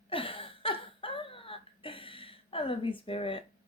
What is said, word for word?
I love you, Spirit.